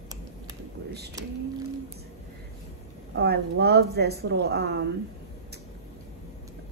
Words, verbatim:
Blue strings. Oh, I love this little um,